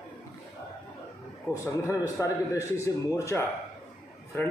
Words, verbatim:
को संगठन विस्तार की दृष्टि से मोर्चा फ्रंट